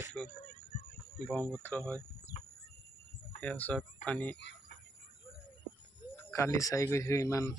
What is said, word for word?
ব্ৰহ্মপুত্ৰ হয়। সেয়া চাওক পানী কালি চাই গৈছোঁ ইমান